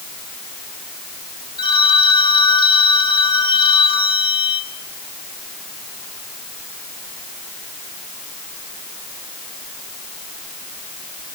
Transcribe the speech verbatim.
(no speech)